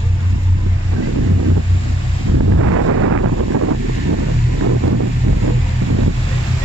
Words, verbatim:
(no speech)